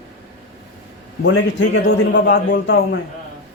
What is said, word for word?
बोले कि ठीक है दो दिन बाद बोलता हूँ मैं।